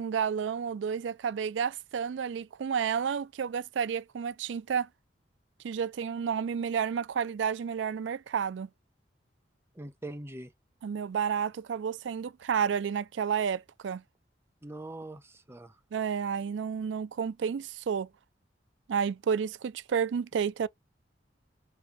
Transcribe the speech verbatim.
um galão ou dois e acabei gastando ali com ela o que eu gastaria com uma tinta que já tem um nome melhor e uma qualidade melhor no mercado. Entendi. O meu barato acabou saindo caro ali naquela época. Nossa. É, aí não, não compensou. Aí por isso que eu te perguntei também.